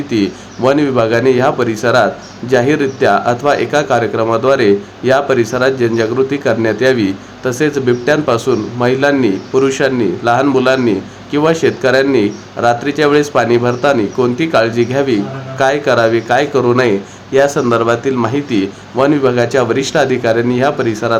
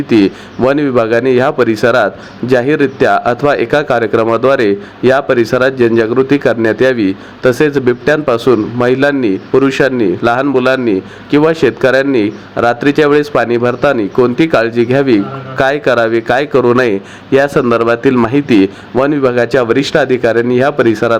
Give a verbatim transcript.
One विभागाने ह्या परिसरात जाहीररित्या अथवा एका कार्यक्रमाद्वारे या परिसरात जनजागृती करण्यात यावी। तसेच बिबट्यांपासून महिलांनी, पुरुषांनी, लहान मुलांनी किंवा शेतकऱ्यांनी रात्रीच्या वेळेस पाणी भरताना कोणती काळजी घ्यावी, काय करावे, काय करू नये या संदर्भातील माहिती वन विभागाच्या वरिष्ठ अधिकाऱ्यांनी ह्या परिसरात